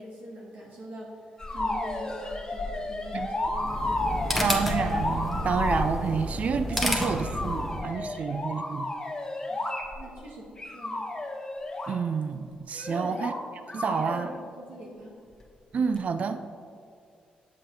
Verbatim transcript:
也是能感受到他们的。当然，当然，我肯定是因为毕竟是我的父母嘛，就是原因。那确实不错。嗯，行，我看也不早啦。到这里吧。嗯，好的。